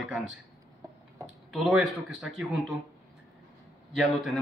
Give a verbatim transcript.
cáncer. Todo esto que está aquí junto ya lo tenemos